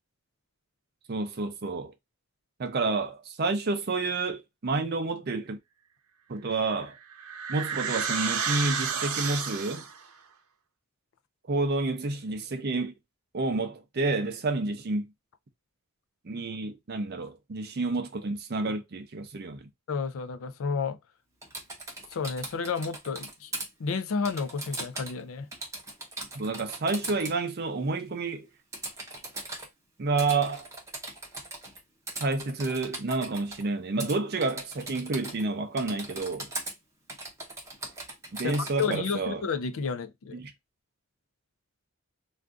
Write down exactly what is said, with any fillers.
そうそうそう。だから、最初そういうマインドを持ってるってことは、持つことはその後に実績持つ、行動に移し実績を持って、で、さらに自信に、何だろう、自信を持つことにつながるっていう気がするよね。そうそう、だからその、そうね、それがもっと連鎖反応を起こすみたいな感じだね。そうだから最初は意外にその思い込みが大切なのかもしれないね。まあ、どっちが先に来るっていうのは分かんないけど、ベースだからさ、利用することができるよねっていう。